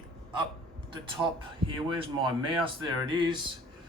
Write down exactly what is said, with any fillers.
up the top here. Where's my mouse? There it is.